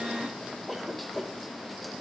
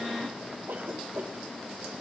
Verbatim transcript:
(no speech)